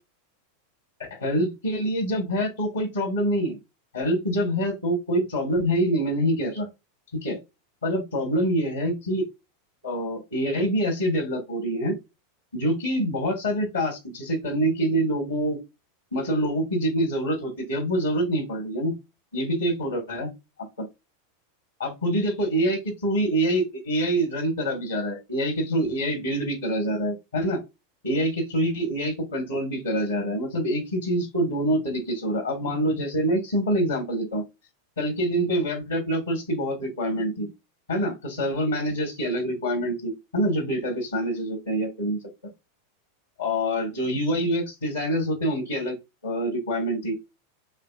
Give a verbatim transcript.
Help के लिए जब है तो कोई प्रॉब्लम नहीं है। हेल्प जब है तो कोई प्रॉब्लम है ही नहीं, मैं नहीं कह रहा। ठीक है। पर अब प्रॉब्लम ये है कि एआई भी ऐसे डेवलप हो रही है जो कि बहुत सारे टास्क जिसे करने के लिए लोगों, मतलब लोगों की जितनी जरूरत होती थी अब वो जरूरत नहीं पड़ रही है ना। ये भी तो एक हो रखा है आपका। आप खुद ही देखो, एआई के थ्रू ही एआई एआई रन करा भी जा रहा है, एआई के थ्रू एआई बिल्ड भी करा जा रहा है है ना। एआई के थ्रू ही एआई को कंट्रोल भी करा जा रहा है, मतलब एक ही चीज को दोनों तरीके से हो रहा है। अब मान लो, जैसे मैं एक सिंपल एग्जांपल देता हूँ। कल के दिन पे वेब डेवलपर्स की बहुत रिक्वायरमेंट थी, है ना, तो सर्वर मैनेजर्स की अलग रिक्वायरमेंट थी, है ना, जो डेटाबेस मैनेजर्स होते हैं या फिर इन सबका। और जो यूआई यूएक्स डिजाइनर्स होते हैं उनकी अलग रिक्वायरमेंट थी।